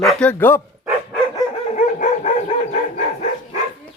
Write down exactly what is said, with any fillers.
लेके गप